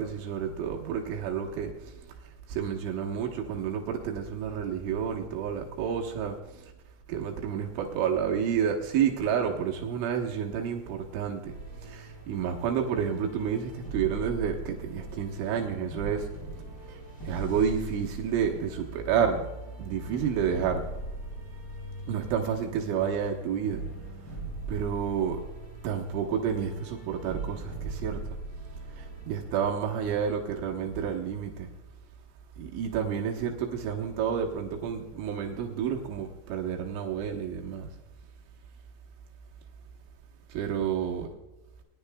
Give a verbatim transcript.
Y sobre todo porque es algo que se menciona mucho cuando uno pertenece a una religión y toda la cosa, que el matrimonio es para toda la vida. Sí, claro, por eso es una decisión tan importante. Y más cuando, por ejemplo, tú me dices que estuvieron desde que tenías quince años. Eso es, es algo difícil de, de superar, difícil de dejar. No es tan fácil que se vaya de tu vida, pero tampoco tenías que soportar cosas que es cierto, ya estaban más allá de lo que realmente era el límite. Y, y también es cierto que se ha juntado de pronto con momentos duros como perder a una abuela y demás. Pero